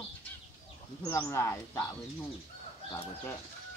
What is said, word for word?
เพื่องหลายสาวเป็นหูสาวเป็นแก่